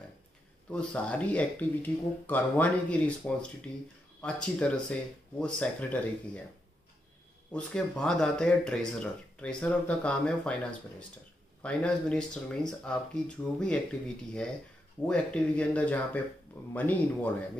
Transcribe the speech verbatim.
है। तो सारी एक्टिविटी को करवाने की रिस्पॉन्सिबिलिटी अच्छी तरह से वो सेक्रेटरी की है। उसके बाद आता है ट्रेजरर। ट्रेजरर का काम है finance minister. Finance minister means आपकी जो भी एक्टिविटी है वो एक्टिविटी के अंदर जहाँ पे मनी इन्वॉल्व है,